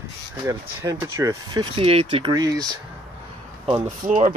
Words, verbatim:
I got a temperature of fifty-eight degrees on the floor, but